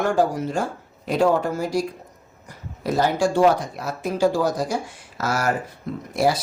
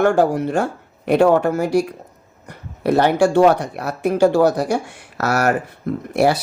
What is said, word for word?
আলোটা বন্ধুরা এটা অটোমেটিক এই লাইনটা দেওয়া থাকে, আর্থিংটা দেওয়া থাকে, আর অ্যাশ